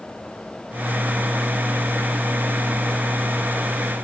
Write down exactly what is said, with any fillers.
(no speech)